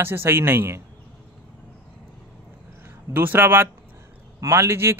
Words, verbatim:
से सही नहीं है। दूसरा बात, मान लीजिए